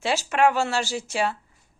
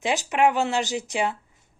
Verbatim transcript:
теж право на життя.